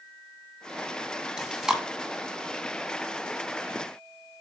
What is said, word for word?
(no speech)